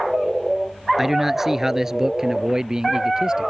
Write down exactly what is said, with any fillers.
I do not see how this book can avoid being egotistic.